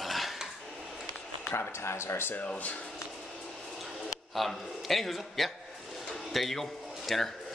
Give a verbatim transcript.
uh, privatize ourselves. Um, anywho, yeah, there you go, dinner.